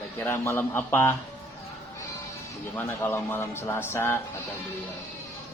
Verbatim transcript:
Kira-kira malam apa? Bagaimana kalau malam Selasa, kata beliau.